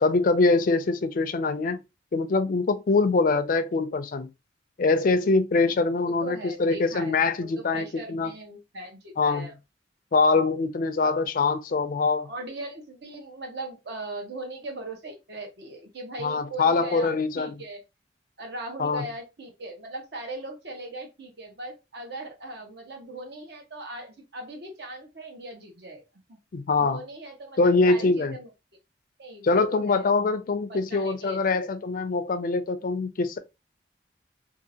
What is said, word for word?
कभी कभी ऐसी ऐसी सिचुएशन आई है कि मतलब उनको कूल बोला जाता है, कूल पर्सन। ऐसे ऐसी प्रेशर में तो उन्होंने है, किस तरीके से देखा है मैच मैंने, हम जीता लोग है, प्रेशर कितना। में मैच जीता हाँ, है। काल्म, इतने ज्यादा शांत स्वभाव। ऑडियंस भी मतलब अ, धोनी के भरोसे ही रहती है कि भाई हाँ, कोई थाला फॉर गया अ रीजन। ठीक है, राहुल हाँ, गया ठीक है, मतलब सारे लोग चले गए ठीक है, बस अगर अ, मतलब धोनी है तो आज अभी भी चांस है, इंडिया जीत जाएगा। हाँ, धोनी है तो तो मतलब ये सारी चीज है। चीजें मुमकिन नहीं, चलो वो तुम है। बताओ, अगर तुम किसी और से, बनाएंगे। अगर ऐसा तुम्हें मौका मिले तो तुम किस